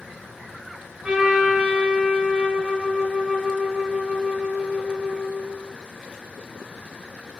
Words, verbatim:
(no speech)